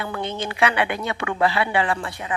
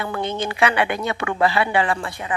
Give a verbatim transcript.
yang menginginkan adanya perubahan dalam masyarakat.